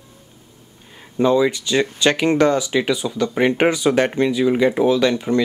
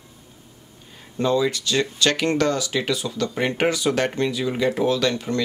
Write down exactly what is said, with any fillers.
Now it's ch checking the status of the printer, so that means you will get all the information